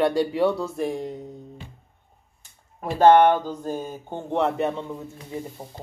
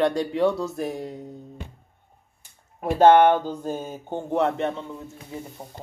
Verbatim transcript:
There be all those uh, whether those uh, Congo Abia, I don't know what they for Congo.